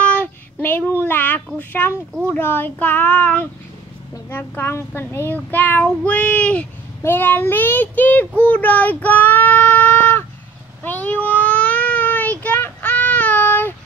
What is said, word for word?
Mẹ buông là cuộc sống của đời con. Mẹ cho con tình yêu cao quý. Mẹ là lý trí của đời con. Mẹ yêu